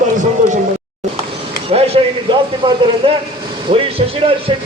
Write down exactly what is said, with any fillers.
ಸಂತೋಷ. ವೇಷ ಇನ್ನು ಜಾಸ್ತಿ ಮಾಡ್ತಾರೆ ಅಂದ್ರೆ ವೈ ಶಶಿರಾಜ್ ಶೆಟ್ಟಿ